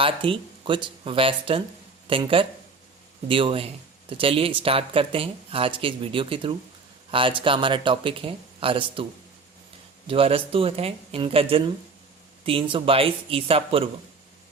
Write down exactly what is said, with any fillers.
साथ ही कुछ western thinker दिए हुए हैं। तो चलिए स्टार्ट करते हैं आज के इस वीडियो के थ्रू। आज का हमारा टॉपिक है अरस्तु। जो अरस्तु थे इनका जन्म तीन सौ बाईस ईसा पूर्व